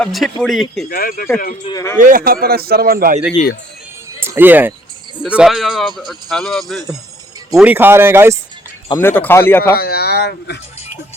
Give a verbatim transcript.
सब्जी पूरी ये यहाँ पर श्रवण भाई देखिए ये है पूरी खा रहे हैं गाइस, हमने तो खा लिया था यार।